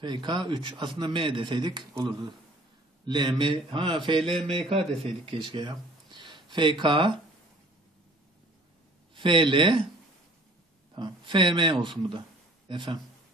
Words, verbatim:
F K üç. Aslında M deseydik olurdu. L M, ha F L M K deseydik keşke ya. F K F L tamam. F M olsun bu da. F M.